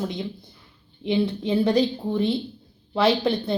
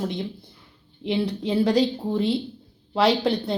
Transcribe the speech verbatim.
முடியும் என்பதை கூறி வாய்ப்பளித்த